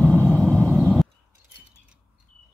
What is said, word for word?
(no speech)